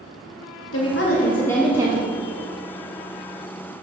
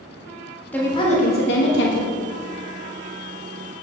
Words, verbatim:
The Republicans had then attempted